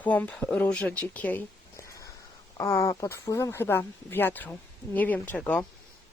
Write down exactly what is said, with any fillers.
kłąb róży dzikiej. O, pod wpływem chyba wiatru, nie wiem czego.